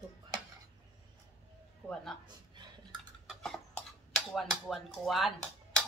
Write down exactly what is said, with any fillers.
สุกกวนเนาะกวนกวนกวน